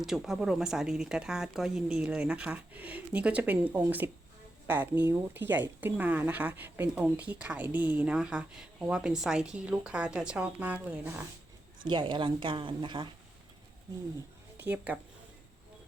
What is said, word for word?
จุพระบรมสารีริกธาตุก็ยินดีเลยนะคะนี่ก็จะเป็นองค์สิบแปดนิ้วที่ใหญ่ขึ้นมานะคะเป็นองค์ที่ขายดีนะคะเพราะว่าเป็นไซส์ที่ลูกค้าจะชอบมากเลยนะคะใหญ่อลังการนะคะนี่เทียบกับ